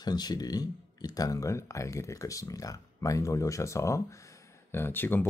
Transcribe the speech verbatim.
현실이 있다는 걸 알게 될 것입니다. 많이 놀러 오셔서 지금